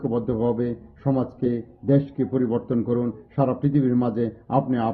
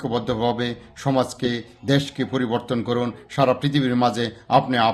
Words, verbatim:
ঐক্যবদ্ধভাবে সমাজকে দেশকে পরিবর্তন করুন। সারা পৃথিবীর মাঝে আপনি